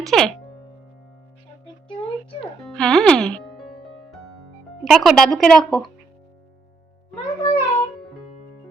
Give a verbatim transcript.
আছে? হ্যাঁ দেখো দাদুকে দেখো।